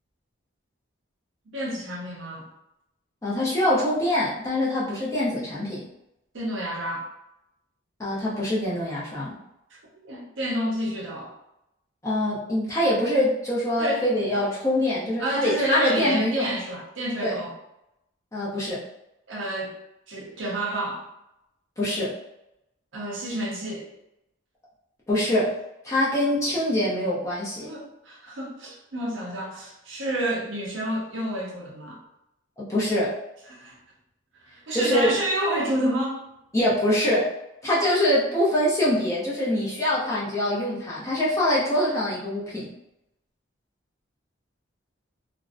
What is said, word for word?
呃，它需要充电，但是它不是电子产品。呃，它不是电动牙刷。呃，嗯它也不是就说非得要充电，就是它得插着电才用。对，呃，不是，不是，不是，它跟清洁没有关系。呃，不是，就是也不是，它就是不分性别，就是你需要它，你就要用它，它是放在桌子上的一个物品。